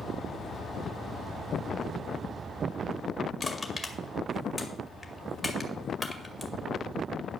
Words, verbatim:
(no speech)